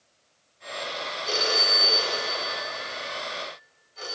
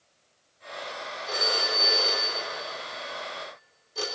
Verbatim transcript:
(no speech)